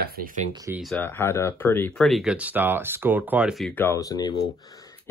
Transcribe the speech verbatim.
definitely think he's uh, had a pretty, pretty good start, scored quite a few goals, and he will